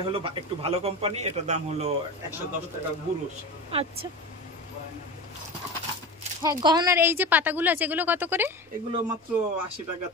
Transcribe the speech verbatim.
হলো একটু ভালো কোম্পানি, এটার দাম হলো একশো দশ টাকা বুরুশ। আচ্ছা হ্যাঁ, গহনার এই যে পাতাগুলো আছে এগুলো কত করে? এগুলো মাত্র আশি টাকা